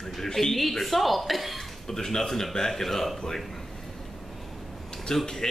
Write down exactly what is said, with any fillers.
Like, there's it heat, needs there's, salt. But there's nothing to back it up. Like, it's okay.